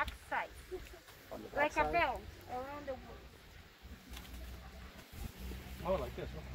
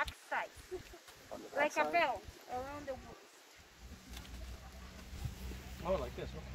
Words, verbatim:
Size. Like a bell around the wood. Oh, like this. Okay.